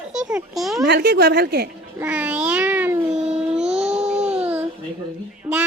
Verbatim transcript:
ভালকে কোৱা ভালকে মায়া